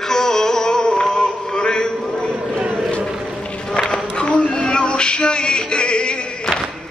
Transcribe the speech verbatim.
كل شيء